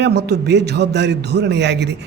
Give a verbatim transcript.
ಮತ್ತು ಬೇಜವಾಬ್ದಾರಿ ಧೋರಣೆಯಾಗಿದೆ.